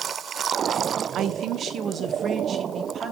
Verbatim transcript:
I think she was afraid she'd be punished.